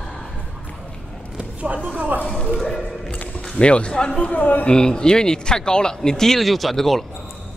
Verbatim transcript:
转都够了。没有。转都够了。嗯，因为你太高了，你低了就转就够了。